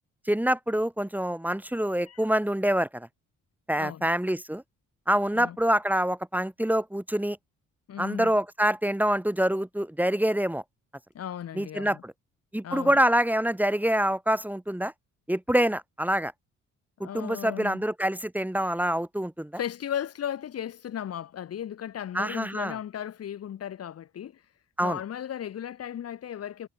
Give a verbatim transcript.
చిన్నప్పుడు కొంచెం మనుషులు ఎక్కువ మంది ఉండేవారు కదా! ఫ్యా అవును. ఫ్యామిలీసు. ఆ! అవును. ఉన్నప్పుడు అక్కడ ఒక పంక్తిలో కూర్చుని, హ్మ్. అందరూ ఒకసారి తినడం అంటూ జరుగుతూ జరిగేదేమో అసలు. నీ అవునండి. అవును. చిన్నప్పుడు. ఇప్పుడు అవును. కూడా అలాగే ఏమైనా జరిగే అవకాశం ఉంటుందా? ఎప్పుడైనా అలాగా కుటుంబ సభ్యులు ఆహ్, అందరూ కలిసి తినడం అలా అవుతూ ఉంటుందా? ఫెస్టివల్స్‌లో అయితే చేస్తున్నాం అప్ అది. ఎందుకంటే అందరూ ఆహాహా! ఇంట్లోనే ఉంటారు, ఫ్రీగుంటారు కాబట్టి. అవును. నార్మల్‌గా రెగ్యులర్ టైమ్‌లో అయితే ఎవరికీ